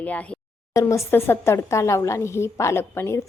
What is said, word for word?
आहे. तर मस्त असा तडका लावला आणि ही पालक पनीर